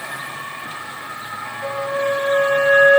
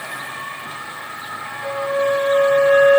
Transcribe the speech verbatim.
(no speech)